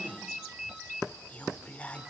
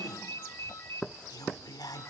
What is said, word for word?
Eu blijf